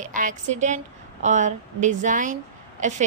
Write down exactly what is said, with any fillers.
accident or design effect.